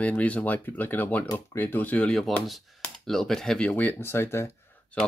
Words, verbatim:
Main reason why people are going to want to upgrade those earlier ones, a little bit heavier weight inside there. So